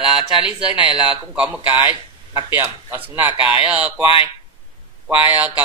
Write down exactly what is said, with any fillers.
là chai lít rưỡi này là cũng có một cái đặc điểm, đó chính là cái uh, quai quai uh, cầm